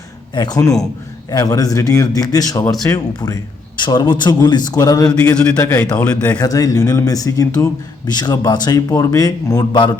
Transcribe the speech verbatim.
এখনও অ্যাভারেজ রেটিংয়ের দিক দিয়ে সবার চেয়ে উপরে। সর্বোচ্চ গোল স্কোরারের দিকে যদি তাকাই তাহলে দেখা যায় লিওনেল মেসি কিন্তু বিশ্বকাপ বাছাই পর্বে মোট বারোটি